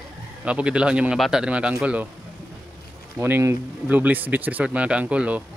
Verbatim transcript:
Kapag idalahon yung mga bata din mga kaangkol, oh. Morning Blue Bliss Beach Resort mga kaangkol, oh.